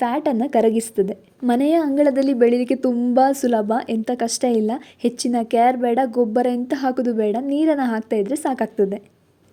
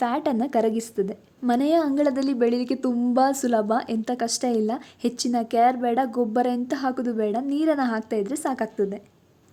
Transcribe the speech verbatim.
ಫ್ಯಾಟನ್ನು ಕರಗಿಸ್ತದೆ. ಮನೆಯ ಅಂಗಳದಲ್ಲಿ ಬೆಳೀಲಿಕ್ಕೆ ತುಂಬ ಸುಲಭ, ಎಂಥ ಕಷ್ಟ ಇಲ್ಲ. ಹೆಚ್ಚಿನ ಕೇರ್ ಬೇಡ, ಗೊಬ್ಬರ ಎಂತ ಹಾಕೋದು ಬೇಡ, ನೀರನ್ನು ಹಾಕ್ತಾ ಇದ್ದರೆ ಸಾಕಾಗ್ತದೆ.